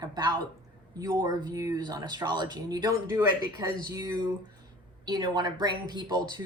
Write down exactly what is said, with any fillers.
about your views on astrology, and you don't do it because you, you know, want to bring people to